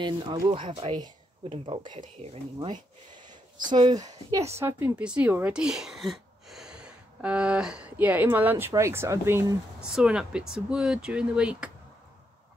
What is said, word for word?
And I will have a wooden bulkhead here anyway. So yes, I've been busy already. uh, yeah, in my lunch breaks I've been sawing up bits of wood during the week.